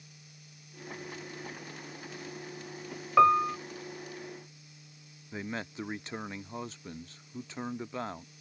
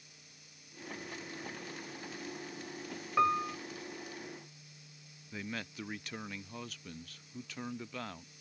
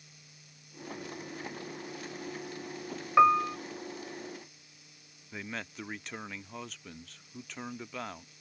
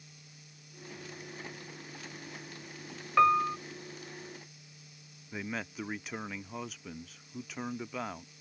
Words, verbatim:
They met the returning husbands, who turned about